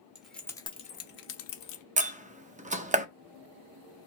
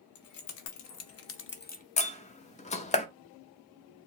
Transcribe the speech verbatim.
(no speech)